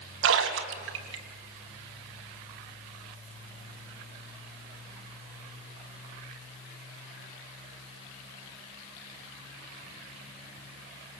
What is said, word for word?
(no speech)